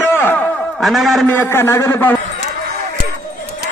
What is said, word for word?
అన్నగారు మీ యొక్క నగదు